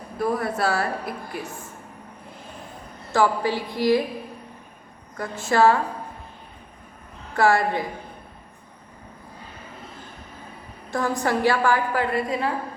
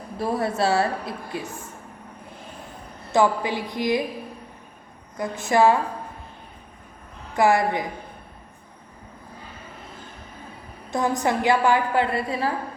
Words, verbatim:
दो हज़ार इक्कीस। टॉप पे लिखिए कक्षा कार्य। तो हम संज्ञा पाठ पढ़ रहे थे ना,